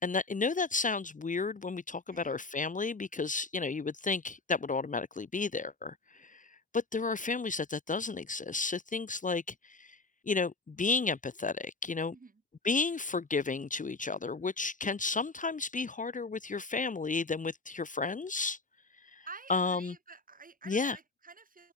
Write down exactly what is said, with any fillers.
And that I know that sounds weird when we talk about our family because, you know, you would think that would automatically be there. But there are families that that doesn't exist. So things like, you know, being empathetic, you know, Mhm. being forgiving to each other, which can sometimes be harder with your family than with your friends. I Um, agree, but I I don't know, yeah. I kind of feel